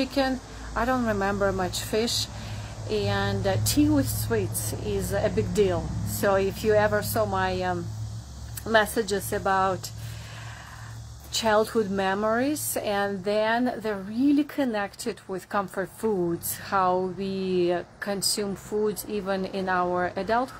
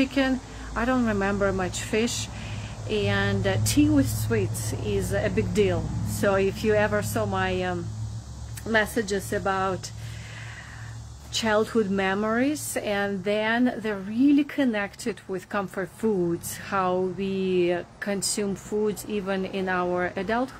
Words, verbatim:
chicken. I don't remember much fish. And uh, tea with sweets is a big deal. So if you ever saw my um, messages about childhood memories, and then they're really connected with comfort foods, how we consume foods even in our adulthood.